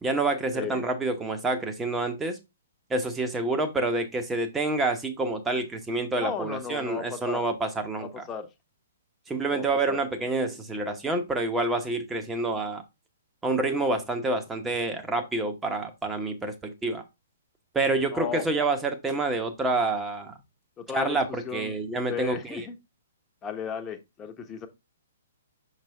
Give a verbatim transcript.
Ya no va a crecer tan Eh, rápido como estaba creciendo antes, eso sí es seguro, pero de que se detenga así como tal el crecimiento de la no, no, no, no va población, a eso no va pasar. a pasar No va a nunca. pasar. No va Simplemente a va a haber pasar. una pequeña desaceleración, pero igual va a seguir creciendo a, a un ritmo bastante, bastante rápido para, para mi perspectiva. Pero yo creo que eso No, ya va a ser tema de otra otra charla discusión. porque ya me Sí. tengo que ir. Dale, dale. Claro que sí.